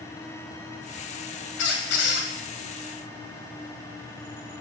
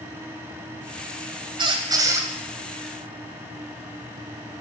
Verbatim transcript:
(no speech)